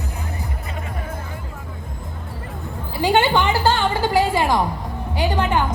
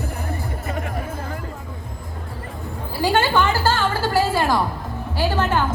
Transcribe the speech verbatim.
നിങ്ങൾ പാടുന്ന അവിടുന്ന് പ്ലേ ചെയ്യണോ? ഏത് പാട്ടാ?